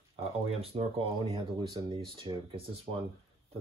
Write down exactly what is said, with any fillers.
uh, O E M snorkel, I only had to loosen these two because this one